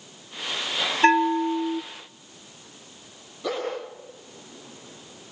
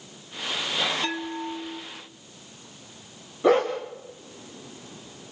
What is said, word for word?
(no speech)